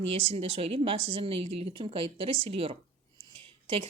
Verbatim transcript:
Niyesini de söyleyeyim. Ben sizinle ilgili tüm kayıtları siliyorum. Tekrar